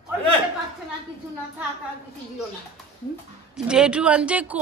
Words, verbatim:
যেটু আনছে